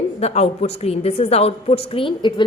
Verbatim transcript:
the output screen. This is the output screen. It will